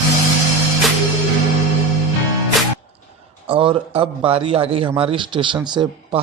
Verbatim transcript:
और अब बारी आ गई हमारी स्टेशन से